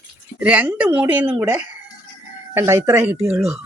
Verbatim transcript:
രണ്ട് മൂടിയൊന്നും കൂടെ കണ്ടോ ഇത്രയേ കിട്ടിയുള്ളൂ.